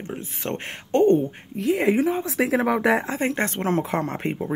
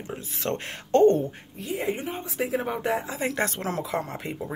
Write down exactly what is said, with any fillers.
So, oh, yeah, you know, I was thinking about that. I think that's what I'm going to call my people.